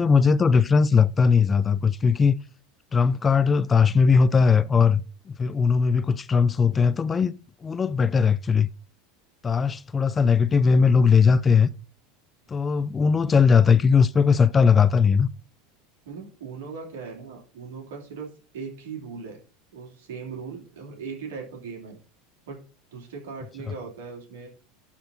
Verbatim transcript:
तो मुझे तो डिफ़रेंस लगता नहीं ज़्यादा कुछ क्योंकि ट्रम्प कार्ड ताश में भी होता है और फिर ऊनो में भी कुछ ट्रम्प्स होते हैं तो भाई ऊनो बेटर है एक्चुअली। ताश थोड़ा-सा नेगेटिव वे में लोग ले जाते हैं, तो ऊनो चल जाता है क्योंकि उस पे कोई सट्टा लगाता नहीं है ना। ऊनो का क्या है ना, ऊनो का सिर्फ एक ही रूल है, वो सेम रूल और एक ही टाइप का गेम है। बट दूसरे कार्ड्स में अच्छा, क्या होता है उसमें,